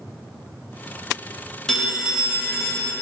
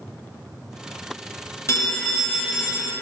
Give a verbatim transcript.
(no speech)